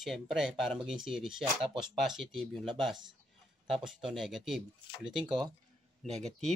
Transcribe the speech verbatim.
Siyempre, para maging series siya. Tapos positive yung labas. Tapos ito negative. Ulitin ko. Negative.